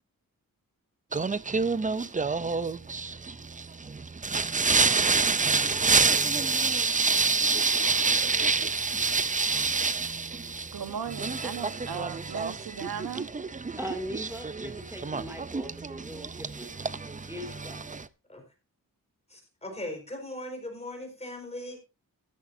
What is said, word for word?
Gonna kill no dogs. Good morning. I'm uh, Come on. Okay, good morning, good morning, family.